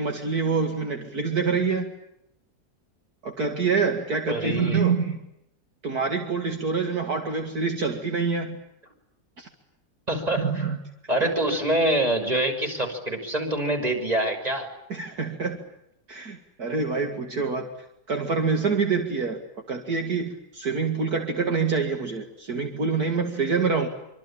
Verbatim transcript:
मछली वो उसमें नेटफ्लिक्स देख रही है और कहती है क्या कहती है हो तुम्हारी कोल्ड स्टोरेज में हॉट वेब सीरीज चलती नहीं है। अरे तो उसमें जो है कि सब्सक्रिप्शन तुमने दे दिया है क्या? अरे भाई पूछो मत, कंफर्मेशन भी देती है और कहती है कि स्विमिंग पूल का टिकट नहीं चाहिए मुझे, स्विमिंग पूल में नहीं मैं फ्रीजर में रहूं।